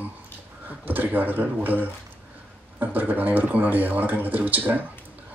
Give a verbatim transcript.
பத்திரிகையாளர்கள், ஊடக நண்பர்கள் அனைவருக்கும் என்னுடைய வணக்கங்களை தெரிவிச்சுக்கிறேன்.